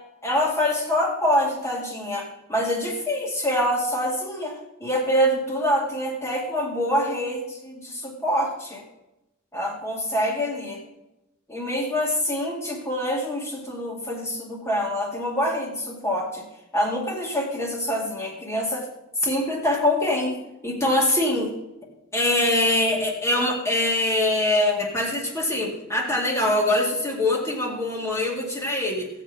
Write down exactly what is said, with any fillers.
Ela faz o que ela pode, tadinha, mas é difícil, ela sozinha. E apesar de tudo, ela tem até uma boa rede de suporte. Ela consegue ali. E mesmo assim, tipo, não é justo tudo, fazer isso tudo com ela. Ela tem uma boa rede de suporte. Ela nunca deixou a criança sozinha. A criança sempre tá com alguém. Então, assim, é, é, uma, é, parece que tipo assim, ah tá, legal, agora sossegou, tem uma boa mãe, eu vou tirar ele.